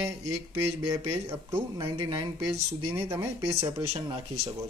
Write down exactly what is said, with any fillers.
એક પેજ બે page up to ninety nine page સુધીની તમે પેજ સેપરેશન નાખી શકો છો।